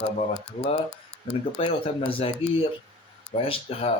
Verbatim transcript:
تبارك الله من قطيوة المزاقير وعشقها